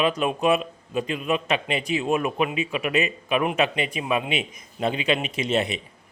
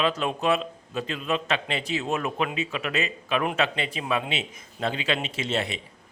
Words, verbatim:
लवकर गतिरोधक टाकण्याची व लोखंडी कठडे काढून टाकण्याची मागणी नागरिकांनी केली आहे।